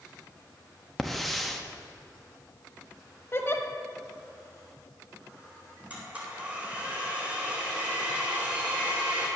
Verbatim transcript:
(no speech)